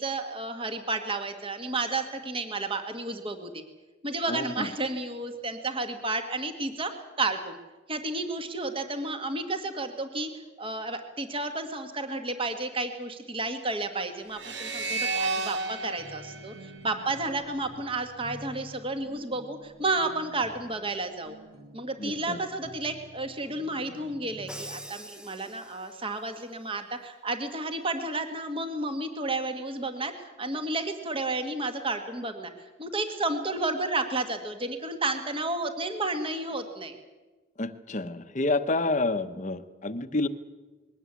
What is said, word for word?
चं अ, हरिपाठ लावायचं आणि माझं असतं की नाही मला बा न्यूज बघू दे. म्हणजे बघा ना हं, हं. माझ्या न्यूज, त्यांचा हरिपाठ आणि तिचं कार्टून. ह्या तिन्ही गोष्टी होत्या. तर मग आम्ही कसं करतो की अ, बा तिच्यावर पण संस्कार घडले पाहिजे, काही गोष्टी तिलाही कळल्या पाहिजे. मग आपण तिला सांगतो, "हे बघ आधी बाप्पा करायचा असतो. बाप्पा झाला का मग आपण आज काय झालंय सगळं न्यूज बघू, मग आपण कार्टून बघायला जाऊ." मग तिला अच्छा. कसं होतं तिला एक अ, शेड्यूल माहीत होऊन गेलंय की आता मी मला ना अ, सहा वाजले ना मग आता आजीचा हरिपाठ झाला ना, मग मम्मी थोड्या वेळ न्यूज बघणार आणि मग मी लगेच थोड्या वेळाने माझं कार्टून बघणार. मग तो एक समतोल बरोबर राखला जातो, जेणेकरून ताणतणाव होत नाही आणि भांडणंही होत नाही. अच्छा. हे आता अ, अगदी तिला